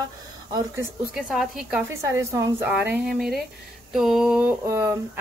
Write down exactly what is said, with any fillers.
और उसके साथ ही काफ़ी सारे सॉन्ग्स आ रहे हैं मेरे, तो